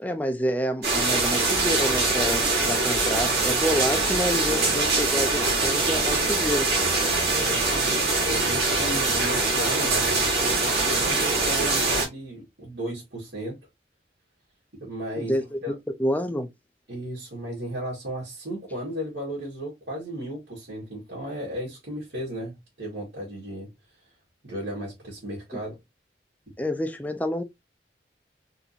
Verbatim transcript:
É, mas é a a moeda mais segura, né, pra pra comprar. É volátil, mas dentro dentro das opções é a mais segura. Entendi. Realmente, eu tenho ali o dois por cento, mas em Desde o re início do ano? isso, mas em relação a cinco anos ele valorizou quase mil por cento, então é é isso que me fez, né, ter vontade de de olhar mais para esse mercado. É investimento a longo